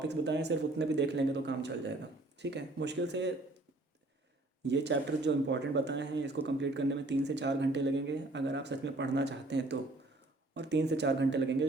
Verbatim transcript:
Topics बताएं सिर्फ उतने भी देख लेंगे तो काम चल जाएगा, ठीक है। मुश्किल से ये चैप्टर जो इम्पोर्टेंट बताए हैं इसको कंप्लीट करने में तीन से चार घंटे लगेंगे अगर आप सच में पढ़ना चाहते हैं तो, और तीन से चार घंटे लगेंगे